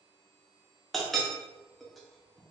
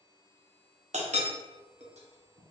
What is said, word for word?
(no speech)